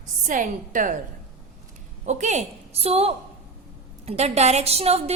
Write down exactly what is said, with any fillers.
center. Okay, so the direction of this